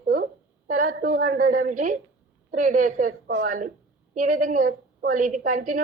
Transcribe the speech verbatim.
తర్వాత two hundred MG three days వేసుకోవాలి. ఈ విధంగా వేసుకోవాలి. ఇది కంటిన్యూ